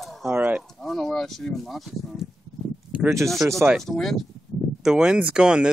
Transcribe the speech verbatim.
All right. I don't know where I should even launch this from. Richard's first flight. The wind? The wind's going this